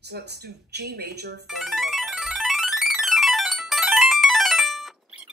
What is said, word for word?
So let's do G major formula.